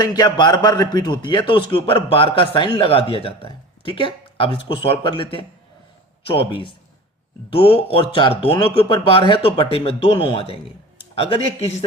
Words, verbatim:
संख्या बार बार रिपीट होती है तो उसके ऊपर बार का साइन लगा दिया जाता है। ठीक है, अब इसको सॉल्व कर लेते हैं। चौबीस, दो और चार दोनों के ऊपर बार है तो बटे में दोनों आ जाएंगे। अगर ये किसी